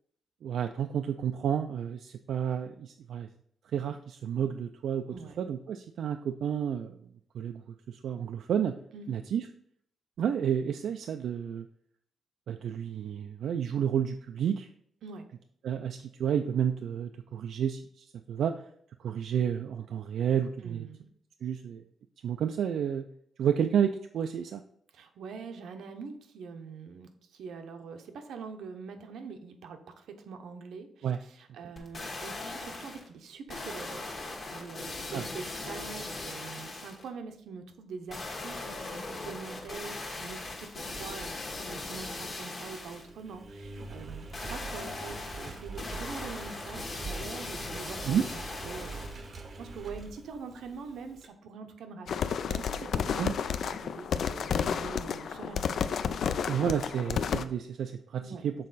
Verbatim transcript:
Voilà, tant qu'on te comprend, heu, c'est pas il c'est ouais, très rare qu'ils se moquent de toi ou quoi que ce Ouais. soit, donc ouais, si tu as un copain, heu, ou collègue ou quoi que ce soit anglophone, Mmh mh. natif, ouais, e essaye ça de, bah, de lui voilà, il joue le rôle du public, Mouais. puis quitte à à ce qu'il tu vois, il peut même te te corriger si si ça te va, te corriger, heu, en temps réel ou te donner des Mmh. petites astuces, des des petits mots comme ça, heu, tu vois quelqu'un avec qui tu pourrais essayer ça? Ouais, j'ai un ami qui, hem, qui alors, heu, c'est pas sa langue, heu, maternelle, mais il parle parfaitement anglais. Ouais, OK. Hem et figure-toi en fait qu'il est super pédagogue et heu, je Ah je sais bah. pas hem, enfin quoi même à ce qu'il me trouve des astuces supplémentaires pour m'expliquer pourquoi, heu, certaines leçons se passent comme ça et pas autrement. Hem, je pense que je je vais je vais lui envoyer un message tout à l'heure et puis voir ce Mmh. qu'il me dit. Mais je pense que ouais, une petite heure d'entraînement même, ça pourrait en tout cas me rassurer. Même si c'est pas évident parce que bon, heu, je me débrouille, heu, tout seul un petit peu. Voilà, c'est c'est l'idée, c'est ça, c'est de Ouais. pratiquer pour